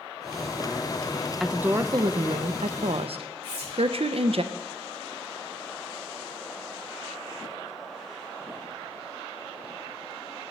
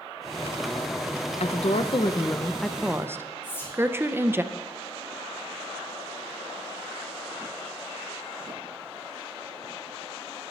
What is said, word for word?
At the door of the living room, I paused. Gertrude and Jack.